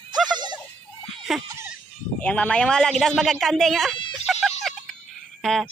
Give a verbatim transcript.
Yang mama yang wala gidas magagkanding ah.